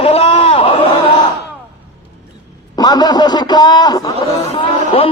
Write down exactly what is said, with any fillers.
মাদ্রাসা শিক্ষা